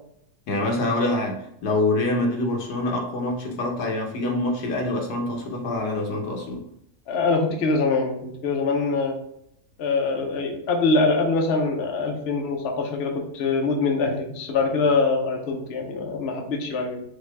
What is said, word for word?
يعني مثلا اقول لك على- لو ريال مدريد وبرشلونه اقوى ماتش اتفرجت عليه، في جنب ماتش الاهلي واسمنت اسيوط اتفرج على الاهلي واسمنت اسيوط. انا كنت كده زمان كنت كده زمان آه، قبل قبل مثلا ألفين وتسعتاشر كده كنت مدمن الاهلي، بس بعد كده عطلت يعني ما ما حبيتش بعد كده.